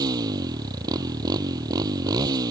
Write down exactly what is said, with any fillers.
(no speech)